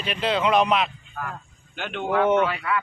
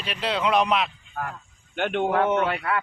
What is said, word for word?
เทนเดอร์ของเรามากแล้วดูครับรอยครับ